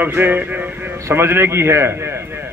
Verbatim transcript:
सबसे समझने की है।